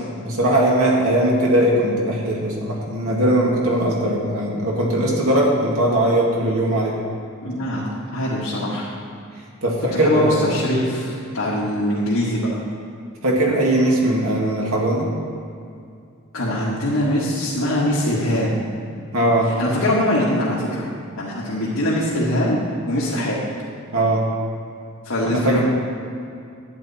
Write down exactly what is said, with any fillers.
بصراحة أيام أيام ابتدائي كنت بحترم بصراحة، نادرا لما كنت وأنا أصغر، لو كنت نقصت درجة كنت قاعد أعيط طول اليوم عليه. لا عادي بصراحة. طب كنت كده بقى فاكر مستر شريف بتاع الإنجليزي بقى. فاكر أي ميس من من الحضانة؟ كان عندنا مس اسمها ميس إلهام. آه. أنا فاكرهم هما الاتنين على فكرة. يعني إحنا كان بيدينا ميس إلهام وميس رحاب. آه. أنا فالاتنين فاكر